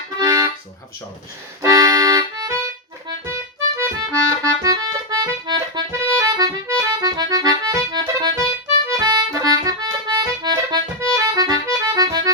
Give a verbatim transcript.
So have a shot of it.